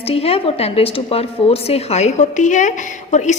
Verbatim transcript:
है वो ten raise to power four से हाई होती है और इस